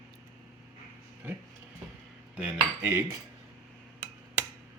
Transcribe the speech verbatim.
Okay. Then an egg.